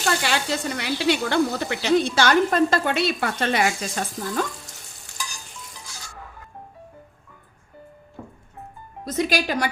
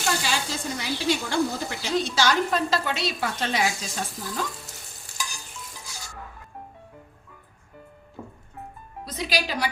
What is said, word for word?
కరివేపాకు యాడ్ చేసిన వెంటనే కూడా మూత పెట్టాను. ఈ తాలింపు అంతా కూడా ఈ పచ్చళ్ళు యాడ్ చేసేస్తున్నాను. ఉసిరికాయ టమాటా